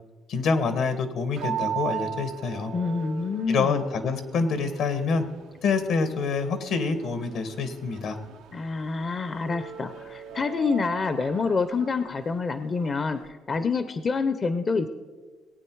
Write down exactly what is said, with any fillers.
긴장 완화에도 도움이 된다고 알려져 있어요. 이런 음. 작은 습관들이 쌓이면 스트레스 해소에 확실히 도움이 될 수 있습니다. 아, 알았어. 사진이나 메모로 성장 과정을 남기면 나중에 비교하는 재미도